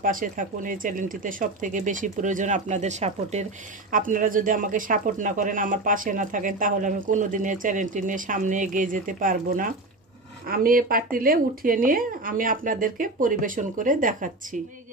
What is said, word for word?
পাশে থাকুন। এই চ্যানেলটিতে সব থেকে বেশি প্রয়োজন আপনাদের সাপোর্টের। আপনারা যদি আমাকে সাপোর্ট না করেন, আমার পাশে না থাকেন, তাহলে আমি কোনোদিন এই চ্যানেলটি নিয়ে সামনে এগিয়ে যেতে পারবো না। আমি এই পাতিলে উঠিয়ে নিয়ে আমি আপনাদেরকে পরিবেশন করে দেখাচ্ছি।